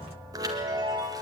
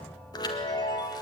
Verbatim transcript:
(no speech)